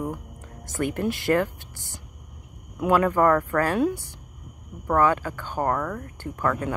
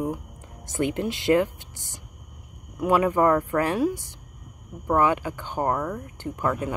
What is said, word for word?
sleep in shifts. One of our friends brought a car to park in the